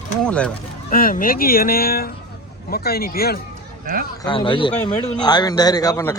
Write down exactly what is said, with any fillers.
શું લાવ્યા મેગી અને મકાઈની ભેળ આવીને ડાયરેક્ટ આપણને